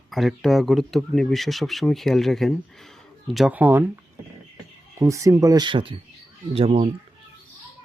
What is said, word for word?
আরেকটা গুরুত্বপূর্ণ বিষয় সবসময় খেয়াল রাখেন, যখন কোন সিম্বলের সাথে, যেমন